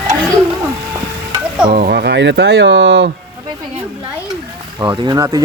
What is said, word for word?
Oh, kakain na tayo. Oh, tingnan natin